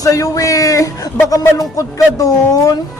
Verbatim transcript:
sa'yo eh. Baka malungkot ka dun.